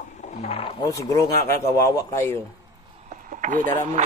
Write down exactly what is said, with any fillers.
Hmm. Oh, siguro nga kawawa kayo. Hindi, dara mo